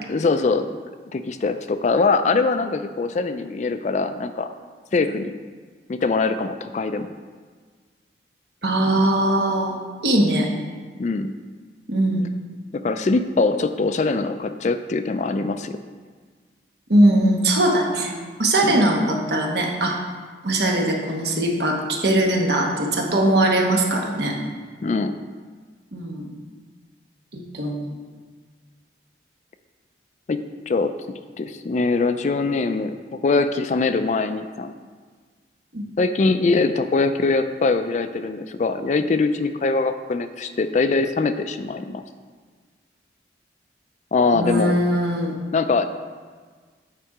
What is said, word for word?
そうそう適したやつとかはあれはなんか結構おしゃれに見えるからなんかセーフに見てもらえるかも都会でも。ああ、いいね。うん。うん。だからスリッパをちょっとおしゃれなのを買っちゃうっていう手もありますよ。うん、そうだね。おしゃれなんだったらね、あ、おしゃれでこのスリッパ着てるんだってちゃんと思われますからね。うん。うん。いいと思う。はい、じゃあ次ですね。ラジオネーム、たこ焼き冷める前にさん。最近家でたこ焼きを焼く会を開いてるんですが、焼いてるうちに会話が白熱して、だいたい冷めてしまいます。ああ、でも、なんか、